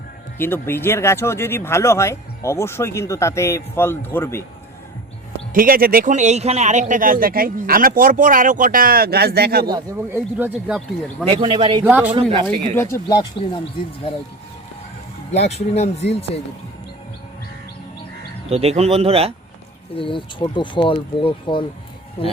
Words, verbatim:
কিন্তু বীজের গাছও যদি ভালো হয় অবশ্যই কিন্তু তাতে ফল ধরবে। ঠিক আছে, দেখুন এইখানে আরেকটা গাছ দেখাই, আমরা পরপর আরো কটা গাছ দেখাবো। এবং এই দুটো হচ্ছে গ্রাফটিং এর, মানে দেখুন এবার এই দুটো হলো গ্রাফটিং এর, এই দুটো হচ্ছে black Surinam জিলস variety, black Surinam জিলস এই দুটো। তো দেখুন বন্ধুরা, ছোট ফল বড় ফল